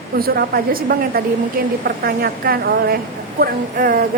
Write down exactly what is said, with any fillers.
Unsur apa aja sih Bang yang tadi mungkin dipertanyakan oleh kurang eh,